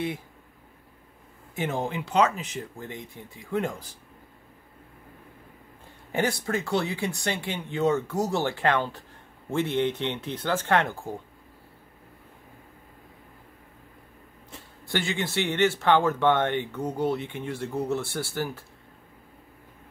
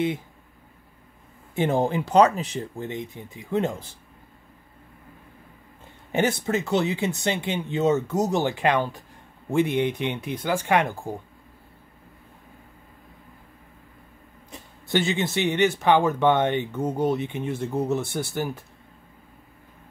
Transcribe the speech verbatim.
you know, in partnership with A T and T. Who knows? And it's pretty cool. You can sync in your Google account with the A T and T, so that's kind of cool. So as you can see, it is powered by Google. You can use the Google Assistant.